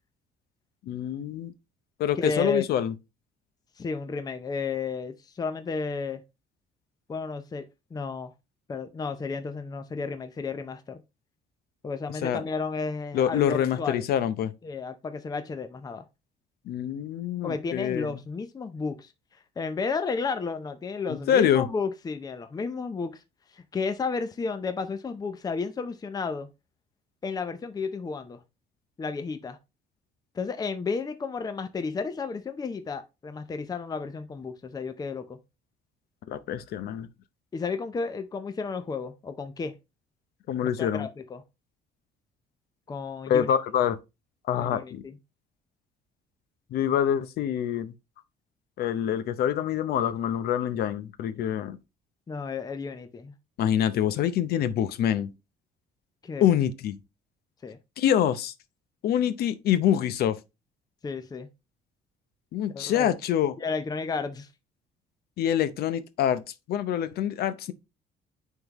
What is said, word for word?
Mm, pero que solo Que visual. sí, un remake. Eh, solamente, bueno, no sé, no, pero, no, sería entonces, no sería remake, sería remaster. Porque O solamente sea, cambiaron eh, lo, lo algo visual, remasterizaron, pues. eh, para que se vea H D, más nada. Mm, Porque ok. tiene los mismos bugs. En vez de arreglarlo, no, tiene ¿En los mismos serio? bugs, sí, tienen los mismos bugs. Que esa versión, de paso, esos bugs se habían solucionado en la versión que yo estoy jugando, la viejita. Entonces, en vez de como remasterizar esa versión viejita, remasterizaron la versión con bugs. O sea, yo quedé loco. La bestia, man. ¿Y sabéis con qué, eh, cómo hicieron el juego? ¿O con qué? ¿Cómo lo Motor hicieron? gráfico. Con Eh, Unity. tal, tal. Con Ajá, y Unity. yo iba a decir, el, el que está ahorita muy de moda con el Unreal Engine, creí que... No, el, el Unity. Imagínate, ¿vos sabéis quién tiene bugs, man? ¿Qué? Unity. Sí, Dios. Unity y Bugisoft. sí, sí. Y Muchacho. Electronic Arts. Y Electronic Arts. Bueno, pero Electronic Arts